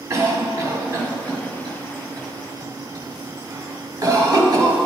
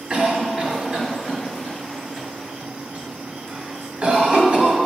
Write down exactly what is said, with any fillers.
(no speech)